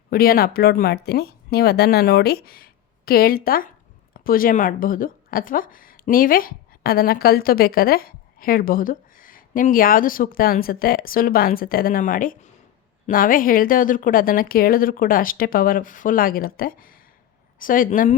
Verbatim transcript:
ವಿಡಿಯೋನ ಅಪ್ಲೋಡ್ ಮಾಡ್ತೀನಿ. ನೀವು ಅದನ್ನು ನೋಡಿ ಕೇಳ್ತಾ ಪೂಜೆ ಮಾಡಬಹುದು, ಅಥವಾ ನೀವೇ ಅದನ್ನು ಕಲಿತು ಬೇಕಾದರೆ ಹೇಳಬಹುದು. ನಿಮ್ಗೆ ಯಾವುದು ಸೂಕ್ತ ಅನಿಸುತ್ತೆ, ಸುಲಭ ಅನಿಸುತ್ತೆ ಅದನ್ನು ಮಾಡಿ. ನಾವೇ ಹೇಳದೆ ಹೋದರೂ ಕೂಡ ಅದನ್ನು ಕೇಳಿದ್ರೂ ಕೂಡ ಅಷ್ಟೇ ಪವರ್ಫುಲ್ ಆಗಿರುತ್ತೆ. ಸೊ ಇದು ನಮ್ಮ